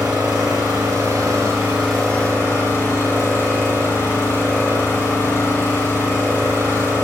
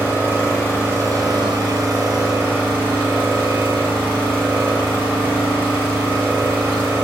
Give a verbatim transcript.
(no speech)